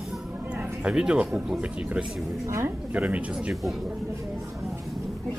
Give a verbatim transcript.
А видела куклы какие красивые? А? Керамические куклы.